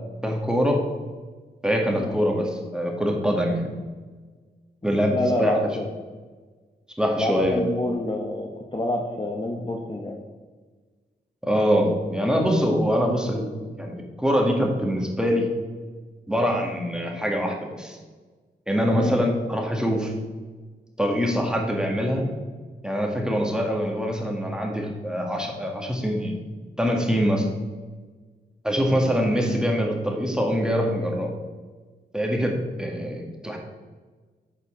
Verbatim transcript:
الكورة، فهي كانت كورة بس آه، كرة قدم يعني. ولعبت لا لا لا، سباحة ش- كنت كنت سباحة بلعب شوية. هاند بول، آه، كنت بلعب في نادي سبورتنج يعني. اه يعني انا بص، هو انا بص ال- يعني الكورة دي كانت بالنسبة لي عبارة عن حاجة واحدة بس، ان انا امم. مثلا اروح اشوف ترقيصة حد بيعملها. يعني انا فاكر وانا صغير قوي، اللي هو مثلا انا عندي عشر سنين، ايه، ثمان سنين مثلا، اشوف مثلا ميسي بيعمل الترقيصة اقوم جاي اروح مجربها. فهي دي كانت آه، كنت